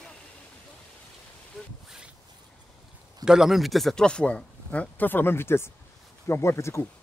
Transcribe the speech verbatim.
Regarde la même vitesse, c'est trois fois. Hein? Trois fois la même vitesse. Puis on boit un petit coup.